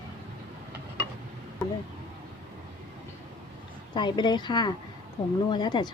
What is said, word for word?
ใส่ไปเลยค่ะผงนัวแล้วแต่